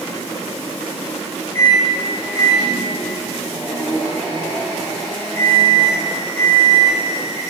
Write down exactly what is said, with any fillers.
(no speech)